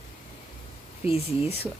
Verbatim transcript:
Fiz isso,